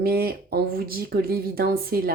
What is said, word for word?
Mais on vous dit que l'évidence est là.